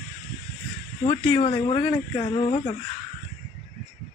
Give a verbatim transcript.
ஊட்டி மலை முருகனுக்கு அரோகரா.